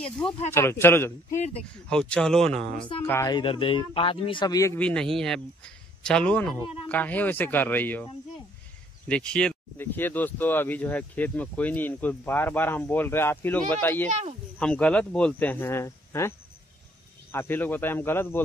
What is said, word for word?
चलो चलो जल्दी फिर देखिए। हो चलो ना, का इधर दे आदमी सब एक भी नहीं है, चलो ना। हो काहे वैसे कर रही हो? देखिए देखिए दोस्तों, अभी जो है खेत में कोई नहीं, इनको बार बार हम बोल रहे हैं। आप ही लोग बताइए हम गलत बोलते हैं, हैं? आप ही लोग बताइए हम गलत बोल